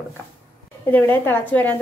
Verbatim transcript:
കൊടുക്കാം. ഇതിവിടെ തിളച്ച് വരാൻ